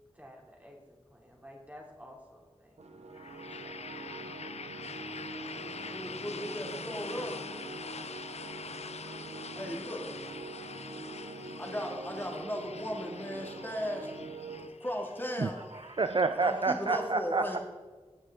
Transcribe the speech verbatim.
to have the exit plan. Like, that's also a thing. Hey, look. I got, I got another woman, man, stashed across town. I'm keeping up for a rate.